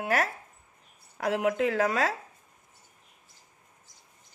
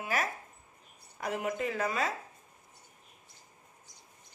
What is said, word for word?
அது மட்டும் இல்லாமல்